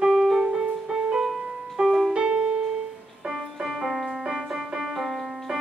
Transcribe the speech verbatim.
(no speech)